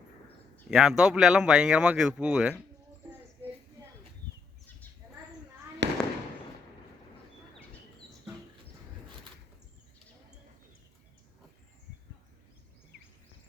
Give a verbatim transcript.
என் தோப்புல எல்லாம் பயங்கரமாக இருக்குது பூவு.